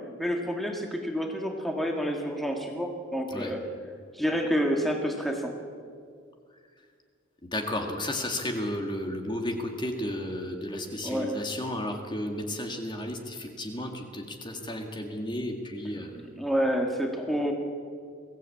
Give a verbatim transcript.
Mais le problème, c'est que tu dois toujours travailler dans les urgences, tu vois. Donc, Ouais. euh, je dirais que c'est un peu stressant. D'accord, donc ça, ça serait le, le- le mauvais côté de, de la Ouais. spécialisation, alors que médecin généraliste, effectivement, tu te- tu t'installes un cabinet et puis euh, Ouais, c'est trop.